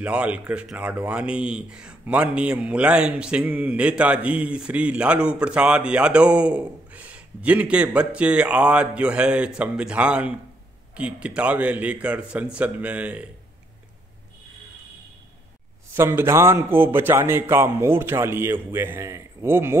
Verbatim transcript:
लाल कृष्ण आडवाणी, माननीय मुलायम सिंह, नेताजी श्री लालू प्रसाद यादव, जिनके बच्चे आज जो है संविधान की किताबें लेकर संसद में संविधान को बचाने का मोर्चा लिए हुए हैं। वो